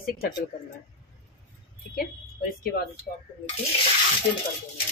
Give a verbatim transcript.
Basic turtle करना है, ठीक है। और इसके बाद इसको आपको नीचे फिल कर देना है।